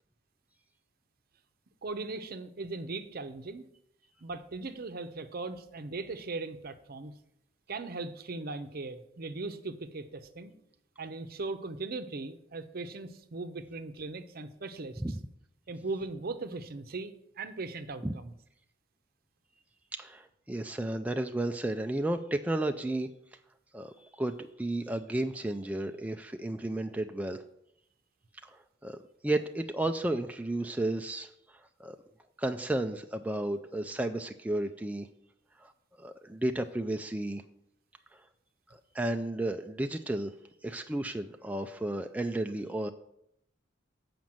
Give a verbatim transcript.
Coordination is indeed challenging, but digital health records and data sharing platforms can help streamline care, reduce duplicate testing, and ensure continuity as patients move between clinics and specialists, improving both efficiency and patient outcomes. Yes, uh, that is well said. And you know, technology uh, could be a game changer if implemented well. Uh, yet it also introduces uh, concerns about uh, cybersecurity, uh, data privacy, and uh, digital exclusion of uh, elderly or